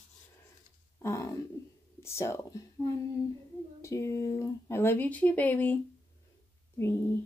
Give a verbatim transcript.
Um, so, one, two, I love you too, baby. Three.